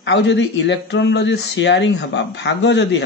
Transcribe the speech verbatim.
आउ जदि इलेक्ट्रॉन रो जे शेयरिंग हबा भाग जदि